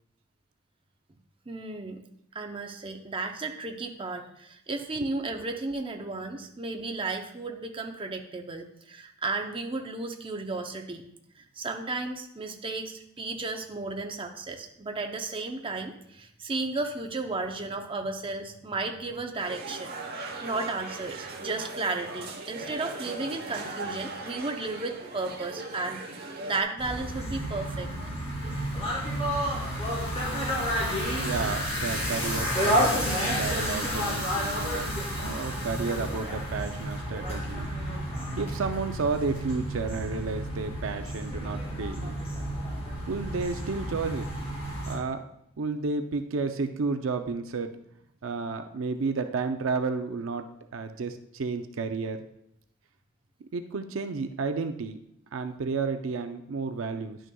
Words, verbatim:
Hmm, I must say, that's the tricky part. If we knew everything in advance, maybe life would become predictable and we would lose curiosity. Sometimes mistakes teach us more than success, but at the same time, seeing a future version of ourselves might give us direction, not answers, just clarity. Instead of living in confusion, we would live with purpose, and that balance would be perfect. Yeah, they are caring about care about uh, career about the passion or strategy. If someone saw their future and realized their passion do not pay, will they still join it? Uh, will they pick a secure job instead? Uh, maybe the time travel will not uh, just change career; it could change identity and priority and more values.